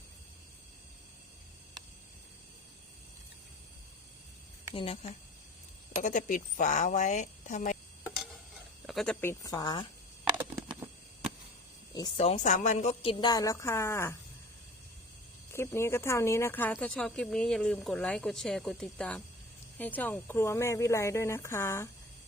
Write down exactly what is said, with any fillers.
นี่นะคะเราก็จะปิดฝาไว้ถ้าไม่เราก็จะปิดฝาอีกสองสามวันก็กินได้แล้วค่ะคลิปนี้ก็เท่านี้นะคะถ้าชอบคลิปนี้อย่าลืมกดไลค์กดแชร์กดติดตามให้ช่องครัวแม่วิไลด้วยนะคะ